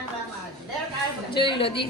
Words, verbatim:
જોઈ લો દી